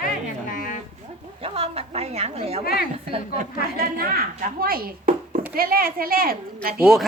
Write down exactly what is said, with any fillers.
เจ้าพ่อมัดไปหยังเหลวซื้อกบพัดแล้วนะจะห้อยเซเล่เซเล่กระดิ่ง